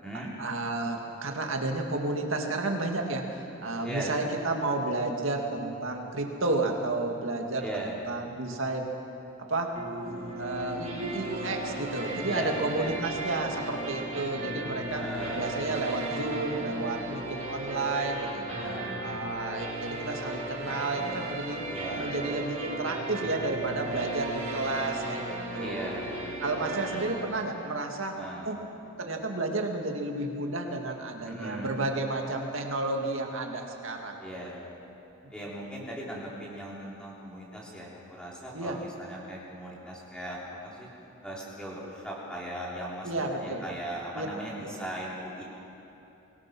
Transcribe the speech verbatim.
Mhm. Eee, karena adanya komunitas sekarang kan banyak ya, eee, Iya misalnya iya. kita mau belajar tentang kripto atau belajar Iya. tentang desain apa, eee, U-X gitu. Jadi ada Iya iya. komunitasnya seperti itu. Jadi mereka biasanya lewat Zoom, lewat meeting online gitu. Heeh. Eee, jadi kita saling kenal, itu kan lebih Iya. menjadi lebih interaktif ya daripada belajar di kelas kayak gitu. Iya. Kalau Masnya sendiri pernah nggak merasa, oh Heeh. ternyata belajar menjadi lebih mudah dengan adanya Mhm. berbagai macam teknologi yang ada sekarang? Iya. Ya mungkin tadi tanggepin yang tentang komunitas ya, aku rasa kalau Iya. misalnya kayak komunitas kayak apa sih, eee, skill workshop kayak yang Mas Iya sebutin betul. kayak apa Iya. namanya, desain UI.